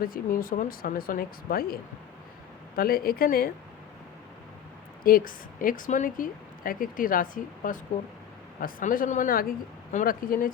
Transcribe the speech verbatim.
করেছি মিউ সমান summation x by N. তাহলে এখানে এক্স এক্স মানে কি এক একটি রাশি বা স্কোর, আর সামেশন মানে আগে আমরা কি জেনেছি